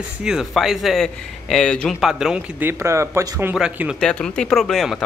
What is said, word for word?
Precisa, faz é, é de um padrão que dê pra... Pode ficar um buraquinho no teto, não tem problema, tá?